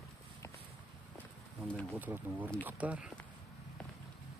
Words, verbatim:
мындай отыратын орындықтар.